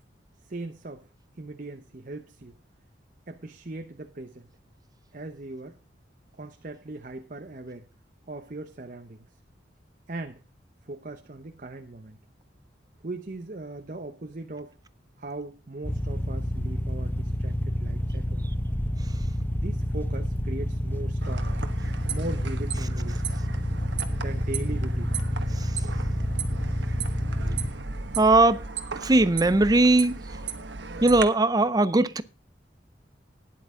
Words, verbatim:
Sense of immediacy helps you appreciate the present as you are constantly hyper aware of your surroundings and focused on the current moment, which is uh, the opposite of how most of us live our distracted lives at home. This focus creates more strong, more vivid memories than daily routine. Uh, See, memory, you know, a, a, a good